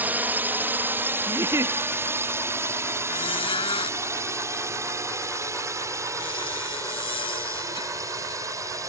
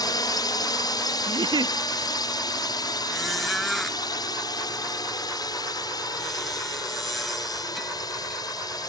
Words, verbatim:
(no speech)